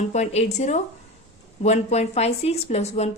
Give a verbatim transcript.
one point eight zero, one point five six plus one